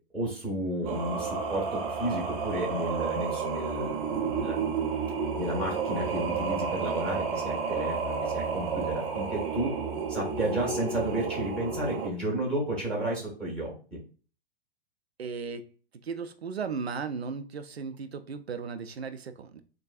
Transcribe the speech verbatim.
O su un supporto fisico oppure nel nel su nel nella nella macchina che utilizzi per lavorare, che sia il telefono, che sia il computer, affinché tu sappia già senza doverci ripensare che il giorno dopo ce l'avrai sotto gli occhi. Ehm, ti chiedo scusa, ma non ti ho sentito più per una decina di secondi.